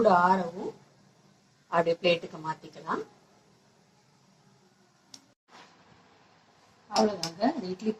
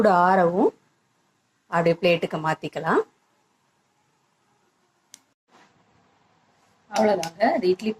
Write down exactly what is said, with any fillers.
சூடு ஆறவும் அப்படியே பிளேட்டுக்கு மாத்திக்கலாம். அவ்வளவுதாங்க, அது இட்லி